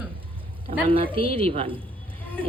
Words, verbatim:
আমার নাতি রিভান।